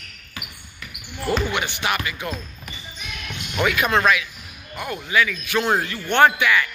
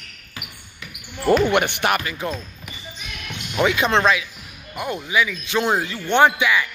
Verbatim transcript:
Oh, what a stop and go. Oh, he coming right. Oh, Lenny Junior, you want that.